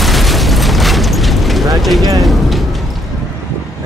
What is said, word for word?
Back again.